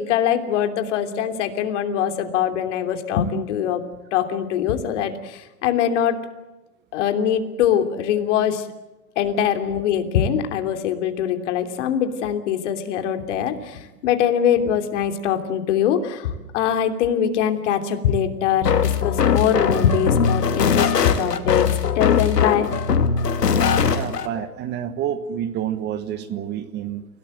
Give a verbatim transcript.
recollect what the first and second one was about when I was talking to you talking to you, so that I may not uh, need to rewatch entire movie again. I was able to recollect some bits and pieces here or there. But anyway, it was nice talking to you. Uh, I think we can catch up later, discuss more movies, more interesting topics. Till then, bye. Yeah, bye. And I hope we don't watch this movie in